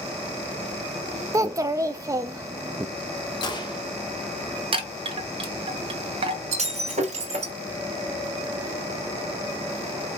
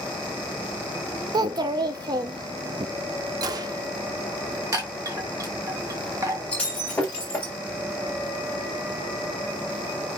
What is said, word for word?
The dirty food.